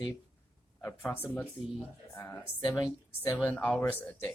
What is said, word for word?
sleep approximately uh, seven seven hours a day.